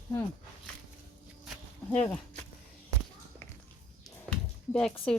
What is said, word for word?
हे बघा back side